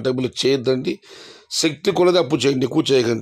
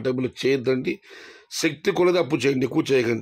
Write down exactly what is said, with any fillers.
టైంలో చేయొద్దండి. శక్తి కొలది అప్పు చేయండి, ఎక్కువ చేయకండి.